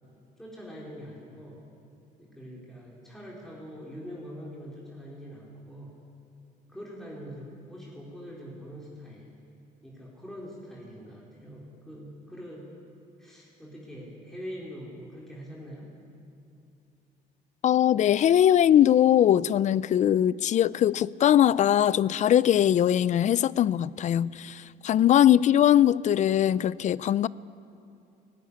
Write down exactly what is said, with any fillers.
쫓아다니는 게 아니고, 그러니까 차를 타고 유명 관광지만 쫓아다니지는 않고 걸어다니면서 도시 곳곳을 좀 보는 스타일. 그러니까 그런 스타일인 것 같아요. 그 그런 어떻게 해외여행도 그렇게 하셨나요? 어, 네, 해외여행도 저는 그 지역, 그 국가마다 좀 다르게 여행을 했었던 것 같아요. 관광이 필요한 곳들은 그렇게 관광